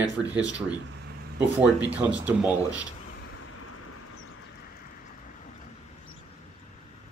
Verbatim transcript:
Stanford history before it becomes demolished.